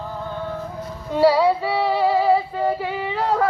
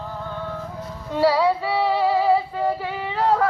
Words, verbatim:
Nefes gül